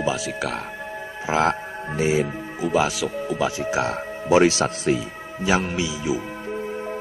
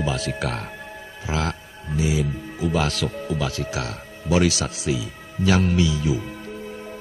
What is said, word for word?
อุบาสิกาพระเณรอุบาสกอุบาสิกาบริษัทสี่ยังมีอยู่